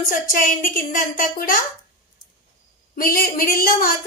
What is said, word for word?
వచ్చాయండి కింద అంతా కూడా. మిడిల్ మిడిల్లో మాత్రం